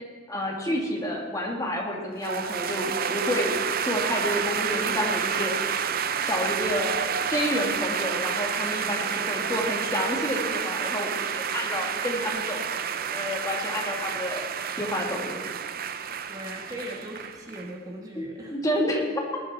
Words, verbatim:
呃，具体的玩法呀或者怎么样，我可能就不会做太多的攻略，一般我就是找一个真人朋友，然后他们一般就是会做很详细的计划，然后我就是按照跟着他们走，呃，完全按照他们的计划走。我这个也都是吸引的工具人。真的。